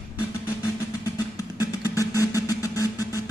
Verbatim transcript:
(no speech)